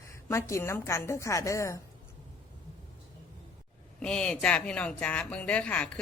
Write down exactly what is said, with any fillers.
มากินน้ำกันเด้อค่ะเด้อนี่จ้าพี่น้องจ้าเบิ่งเด้อค่ะ